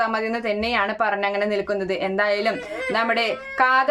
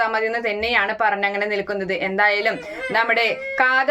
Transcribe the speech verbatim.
മതി എന്ന് തന്നെയാണ് പറഞ്ഞങ്ങനെ നിൽക്കുന്നത്. എന്തായാലും നമ്മുടെ കാതൽ